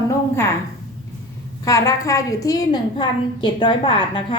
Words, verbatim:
นุ่งค่ะค่ะราคาอยู่ที่ หนึ่งพันเจ็ดร้อย บาทนะคะ